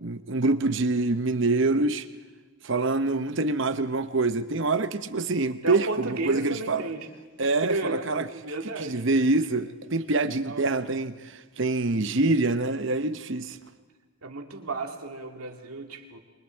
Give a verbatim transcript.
um grupo de mineiros falando muito animado sobre alguma coisa. Tem hora que, tipo assim, eu Até o perco alguma coisa que português eles também falam. tem, né? É, fala, cara, o que, que quis Verdade. dizer isso? Tem piadinha interna, Nossa, tem, tem gíria, né? E aí é difícil. é muito vasto, né, o Brasil, tipo.